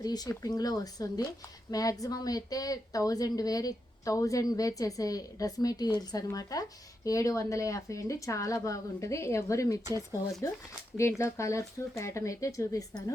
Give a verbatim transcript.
Free షిప్పింగ్లో వస్తుంది. Maximum అయితే థౌజండ్ వేర్ థౌజండ్ వేర్ చేసే డ్రెస్ మెటీరియల్స్ అనమాట. ఏడు వందల యాభై అండి. చాలా బాగుంటుంది, ఎవరు మిస్ చేసుకోవద్దు. దీంట్లో కలర్స్ ప్యాటర్న్ అయితే చూపిస్తాను.